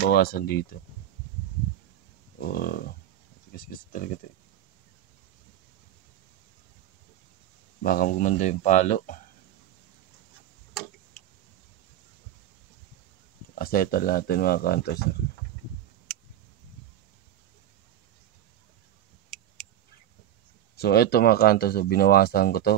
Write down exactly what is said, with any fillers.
bawasan dito. Oh, tigas-tigas talaga ito. Baka magmanda yung palo. Asetal natin mga ka-hunters. So ito mga ka-hunters, binawasan ko to